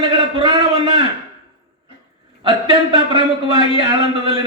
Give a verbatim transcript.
ಪುರಾಣವನ್ನ ಅತ್ಯಂತ ಪ್ರಮುಖವಾಗಿ ಆಳಂದದಲ್ಲಿ